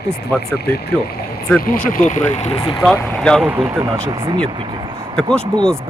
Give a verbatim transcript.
з двадцяти трьох. Це дуже добрий результат для роботи наших зенітників. Також було